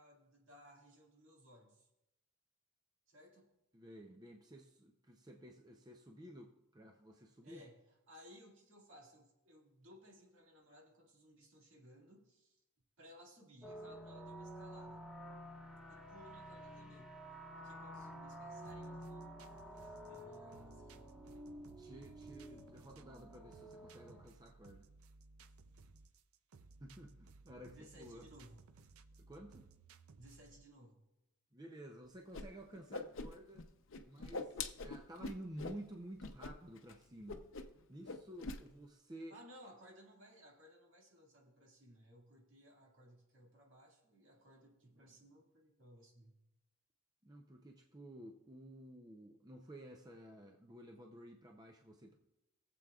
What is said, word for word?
da região dos meus olhos, certo? Bem, bem, pra você, pra você, você subindo, pra você subir? É, aí o que que eu faço? Eu, eu dou o pezinho pra minha namorada enquanto os zumbis estão chegando, pra ela subir. Eu falo pra ela dar uma escalada. E pulo na corda também. Porque quando os zumbis passarem, eu vou... Tire, tire, derrota dada pra ver se você consegue alcançar a corda. Era que dezessete de novo. Quanto? dezessete de novo. Beleza, você consegue alcançar a corda, mas ela tava indo muito, muito rápido pra cima. Nisso você... Ah não, a corda não vai, a corda não vai ser lançada pra cima. Eu cortei a corda que caiu pra baixo e a corda aqui pra cima eu perdi que ela vai subir. Não, porque tipo, o... não foi essa do elevador ir pra baixo e você